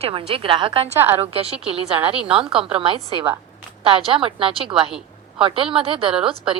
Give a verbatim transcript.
म्हणजे ग्राहकांच्या आरोग्याशी केली जाणारी नॉन कॉम्प्रोमाइज सेवा. ताज्या मटणाची ग्वाही. हॉटेलमध्ये दररोज